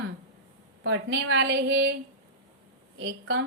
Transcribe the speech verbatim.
पढ़ने वाले हैं एकम